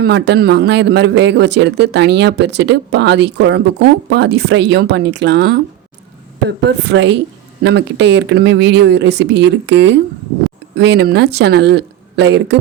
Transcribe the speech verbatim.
Mutton வாங்கினா இது மாதிரி வேக வச்சு எடுத்து தனியாக பிரிச்சுட்டு பாதி குழம்புக்கும் பாதி ஃப்ரையும் பண்ணிக்கலாம். பெப்பர் ஃப்ரை நம்மக்கிட்ட ஏற்கனவே வீடியோ ரெசிபி இருக்குது, வேணும்னா சேனலில் இருக்குது.